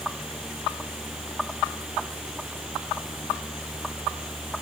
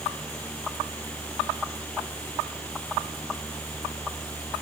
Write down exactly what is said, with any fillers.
(no speech)